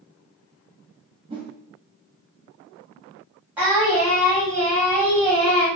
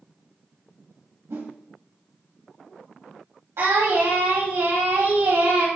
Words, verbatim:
Oh yeah, yeah, yeah.